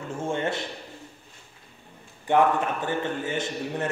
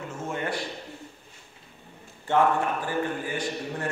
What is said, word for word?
اللي هو ايش؟ قاعد عن طريق الايش؟ بالمنهج